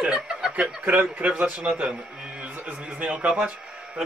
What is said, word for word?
Krew, krew zaczyna ten, z, z, z niej okapać.